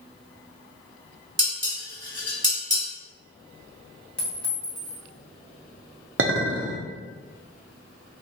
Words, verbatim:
(no speech)